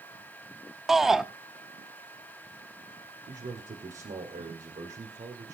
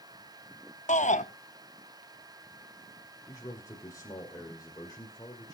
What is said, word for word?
Oh! These ones took a small edge, but she calls it.